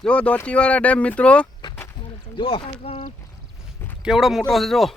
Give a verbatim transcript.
જો દોચીવાળા ડેમ મિત્રો જો કેવડો મોટો છે જો